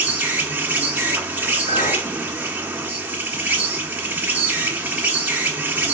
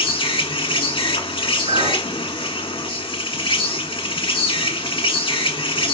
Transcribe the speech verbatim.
(no speech)